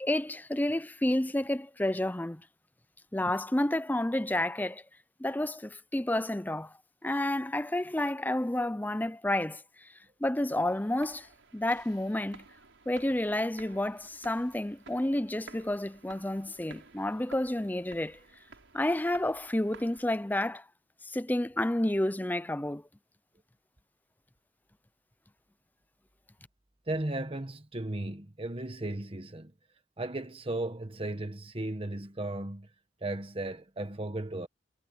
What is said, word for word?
It really feels like a treasure hunt. Last month I found a jacket that was fifty percent off and I felt like I would have won a prize. But there's almost that moment where you realize you bought something only just because it was on sale, not because you needed it. I have a few things like that sitting unused in my cupboard. That happens to me every sale season. I get so excited seeing the discount tags that I forget to ask.